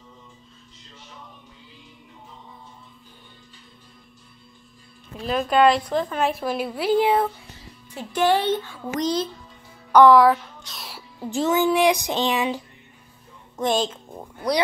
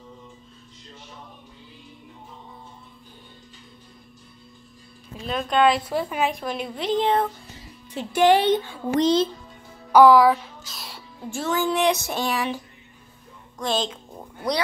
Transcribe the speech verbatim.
Hello guys, welcome back to a new video. Today we are doing this and like we're